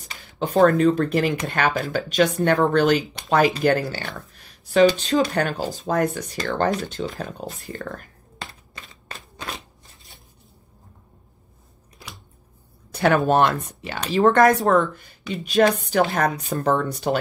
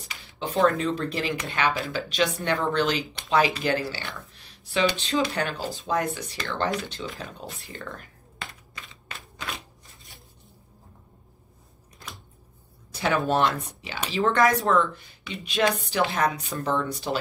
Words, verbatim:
before a new beginning could happen, but just never really quite getting there. So Two of Pentacles. Why is this here? Why is the Two of Pentacles here? Ten of Wands. Yeah, you were guys were, you just still had some burdens to lay